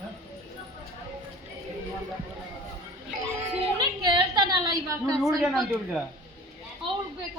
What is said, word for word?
ಸುಮ್ಮನೆ ಕೇಳ್ತಾನಲ್ಲ ಇವಾಗ.